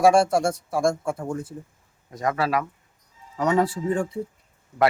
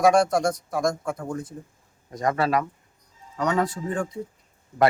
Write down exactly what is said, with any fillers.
তারা তাদের তাদের কথা বলেছিল। আচ্ছা, আপনার নাম? আমার নাম সুবীর রক্ষিত। বাড়ি?